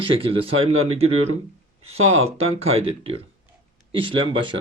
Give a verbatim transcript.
Bu şekilde sayımlarını giriyorum. Sağ alttan kaydet diyorum. İşlem başarılı.